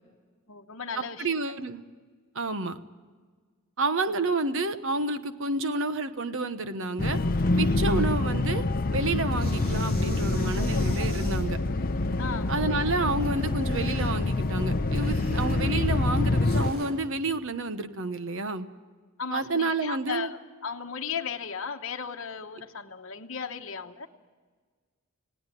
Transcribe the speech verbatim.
ஓ! ரொம்ப நல்ல அப்படி விஷயம். ஒரு ஆமா. அவங்களும் வந்து அவங்களுக்கு கொஞ்சம் உணவுகள் கொண்டு வந்திருந்தாங்க. மிச்ச உணவு வந்து வெளியில வாங்கிக்கலாம் அப்படின்ற ஒரு மனநிலையில இருந்தாங்க. ஆ. அதனால அவங்க வந்து கொஞ்சம் வெளியில வாங்கிக்கிட்டாங்க. இவ அவங்க வெளியில வாங்குறதுக்கு அவங்க வந்து வெளியூர்லேருந்து வந்திருக்காங்க இல்லையா? ஆமா அதனால சொன்னீங்களே. அவங்க வந்து அவங்க மொழியே வேறயா? வேற ஒரு ஊர சார்ந்தவங்களா? இந்தியாவே இல்லையா அவங்க?